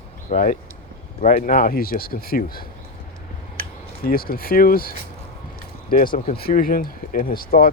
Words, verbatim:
right? Right now, he's just confused. He is confused. There's some confusion in his thoughts.